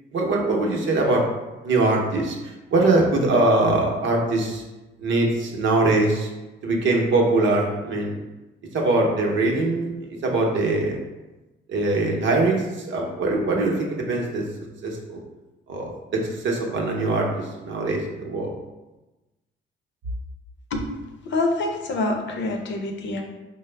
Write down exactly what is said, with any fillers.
What, what, what would you say about new artists? What are the good uh, artists needs nowadays to become popular? I mean, it's about the rhythm, it's about the, the lyrics. Uh, what, what do you think depends the successful of the success of a new artist nowadays in the world? Well, I think it's about creativity.